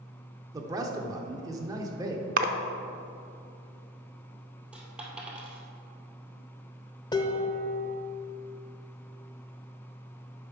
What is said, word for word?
The press the button is nice big.